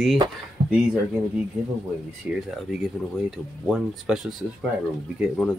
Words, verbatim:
See, these are going to be giveaways here that I'll be giving away to one special subscriber. We'll be getting one of